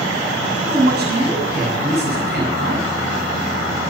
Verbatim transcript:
Too much milk. Okay, this is milk.